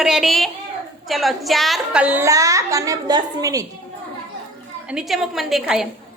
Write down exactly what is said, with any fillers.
ready ચલો ચાર કલાક અને દસ મિનિટ નીચે મુખ મને દેખાય